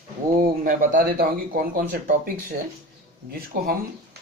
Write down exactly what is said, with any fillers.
वो मैं बता देता हूँ कि कौन कौन से टॉपिक्स है जिसको हम